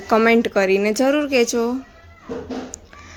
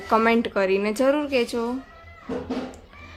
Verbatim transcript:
Comment કરીને જરૂર કહેજો.